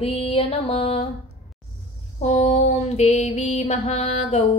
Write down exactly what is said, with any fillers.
प्रिय नमः। ओम देवी महागौ